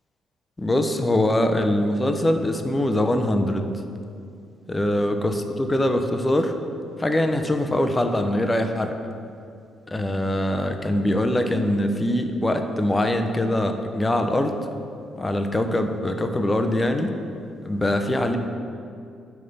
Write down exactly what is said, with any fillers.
بص، هو المسلسل اسمه ذا مية. آه، قصته كده باختصار، حاجة يعني هتشوفها في أول حلقة من غير أي حرق. آه، كان بيقول لك إن في وقت معين كده جه على الأرض، على الكوكب كوكب الأرض يعني، بقى في عليه